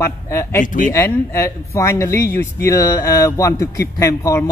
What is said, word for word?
but uh, at between. the end, uh, finally, you still uh, want to keep temple